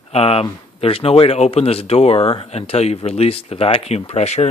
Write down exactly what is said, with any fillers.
Um, there's no way to open this door until you've released the vacuum pressure.